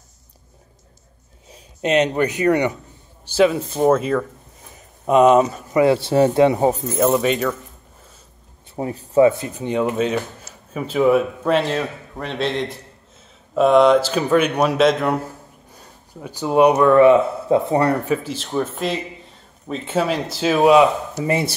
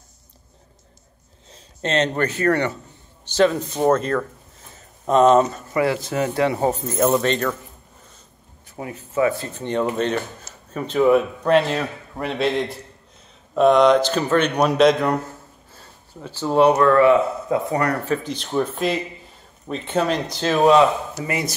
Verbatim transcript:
And we're here in the seventh floor here. Um, right outside, down the hall from the elevator. twenty-five feet from the elevator. Come to a brand new, renovated, uh, it's converted one bedroom. So it's a little over uh, about four hundred fifty square feet. We come into uh, the main